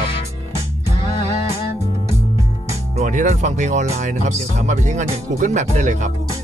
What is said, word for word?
ระหว่างที่ท่านฟังเพลงออนไลน์นะครับยังสามารถไปใช้งานอย่าง Google Map ได้เลยครับ